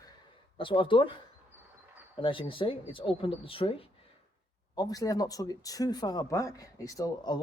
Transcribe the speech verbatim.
that's what I've done. And as you can see, it's opened up the tree. Obviously I've not took it too far back, it's still a